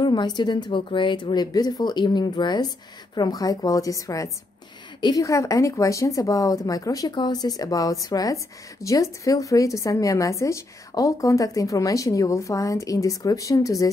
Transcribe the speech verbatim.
My student will create really beautiful evening dress from high quality threads. If you have any questions about my crochet courses, about threads, just feel free to send me a message. All contact information you will find in description to this